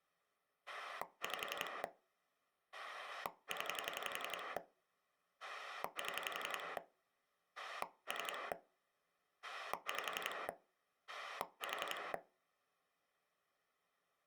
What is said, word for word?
(no speech)